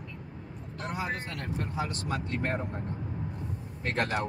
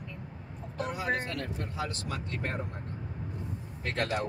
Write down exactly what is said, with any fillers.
Pero halos ano, pero halos monthly merong ano, may galaw.